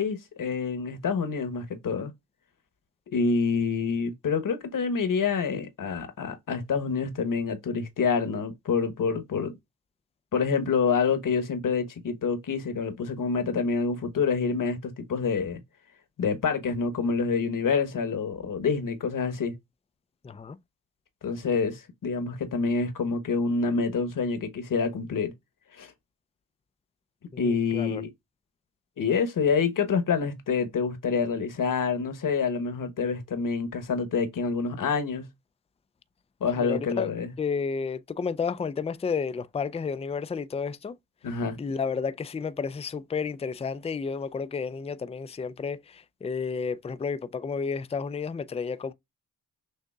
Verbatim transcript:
país, en Estados Unidos más que todo. Y, pero creo que también me iría eh, a, a, a Estados Unidos también a turistear, ¿no? Por, por, por, por ejemplo, algo que yo siempre de chiquito quise, que me puse como meta también en algún futuro, es irme a estos tipos de, de parques, ¿no? Como los de Universal o, o Disney, cosas así. Ajá. Entonces, digamos que también es como que una meta, un sueño que quisiera cumplir. Mm, claro. Y, y eso, y ahí, ¿qué otros planes te, te gustaría realizar? No sé, a lo mejor te ves también casándote de aquí en algunos años, o es Mira, algo que lo ahorita ves. que tú comentabas con el tema este de los parques de Universal y todo esto, Ajá. la verdad que sí me parece súper interesante y yo me acuerdo que de niño también siempre, eh, por ejemplo, mi papá como vive en Estados Unidos me traía como